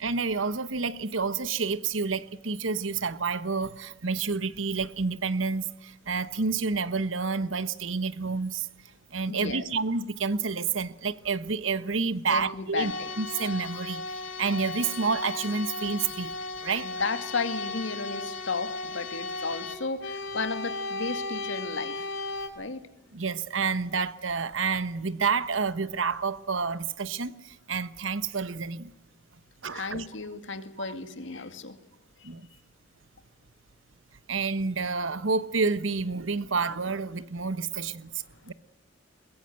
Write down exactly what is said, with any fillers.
And I also feel like it also shapes you, like it teaches you survival, maturity, like independence, uh, things you never learn while staying at homes. And every Yes, challenge becomes a lesson, like every every bad every day bad day. becomes a memory, and every small achievement feels big, right? That's why living alone is tough, but it's also one of the best teacher in life, right? Yes, and that uh, and with that uh, we wrap up uh, discussion, and thanks for listening. Thank you. Thank you for listening also. And uh, hope we will be moving forward with more discussions.